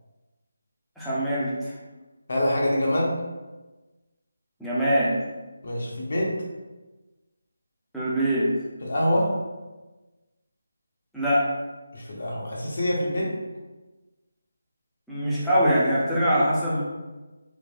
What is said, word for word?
خمنت. هل الحاجة دي جماد؟ جماد. ماشي، في البيت؟ في البيت. في القهوة؟ لا. مش في القهوة، أساسية في البيت؟ مش قوي يعني، هي بترجع على حسب